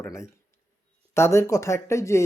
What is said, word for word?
করে নাই। তাদের কথা একটাই যে